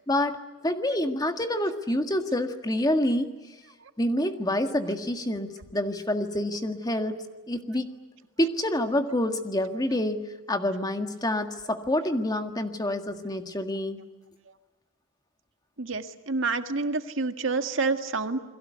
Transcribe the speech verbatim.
But when we imagine our future self clearly, we make wiser decisions. The visualization helps. If we picture our goals every day, our mind starts supporting long term choices naturally. Yes, imagining the future self sound